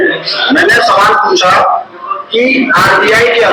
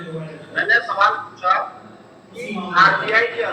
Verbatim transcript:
मैंने सवाल पूछा कि आरबीआई के